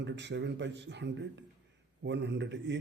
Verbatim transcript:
one hundred seven by one hundred, one hundred eight